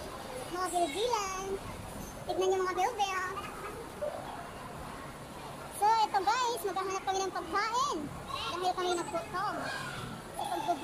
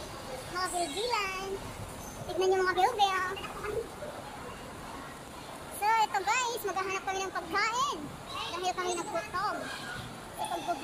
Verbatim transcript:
Mga bilbilan. Tignan niyo mga bilbil. Oh. So, ito guys, maghahanap kami ng pagkain. Dahil kami nagputom. Sa pag